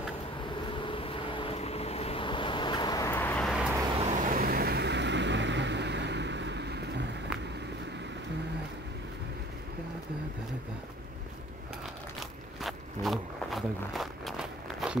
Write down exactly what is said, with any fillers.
Oh, bagus.